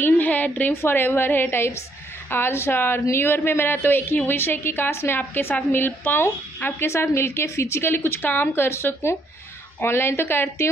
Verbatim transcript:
Dream है, dream for ever है types. आज न्यू ईयर में मेरा तो एक ही विश है कि काश मैं आपके साथ मिल पाऊँ, आपके साथ मिल के फिजिकली कुछ काम कर सकूँ। ऑनलाइन तो करती हूँ